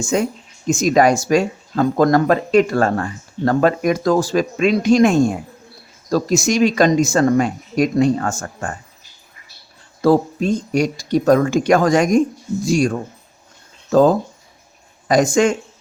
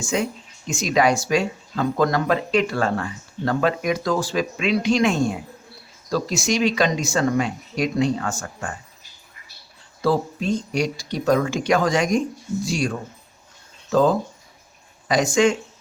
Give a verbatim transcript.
जैसे किसी डाइस पे हमको नंबर एट लाना है, नंबर एट तो उस पर प्रिंट ही नहीं है, तो किसी भी कंडीशन में एट नहीं आ सकता है। तो पी एट की प्रोबेबिलिटी क्या हो जाएगी? ज़ीरो। तो ऐसे